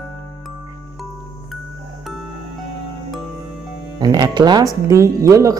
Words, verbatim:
And at last the yellow